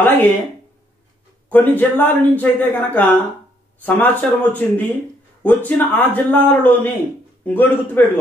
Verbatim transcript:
అలాగే కొన్ని జిల్లాల నుంచి అయితే కనుక సమాచారం వచ్చింది, వచ్చిన ఆ జిల్లాలలోని ఇంకోటి గుర్తుపెట్టుకో,